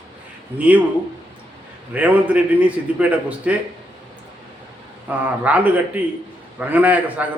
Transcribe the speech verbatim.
నీవు రేవంత్ రెడ్డిని సిద్దిపేటకు వస్తే రాళ్ళు కట్టి రంగనాయక సాగర్